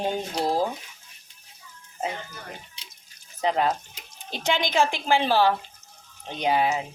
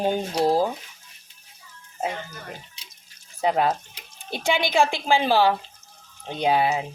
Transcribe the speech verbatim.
munggo. Ay, hindi. Sarap. Ichan, ikaw, tikman mo. Ayan.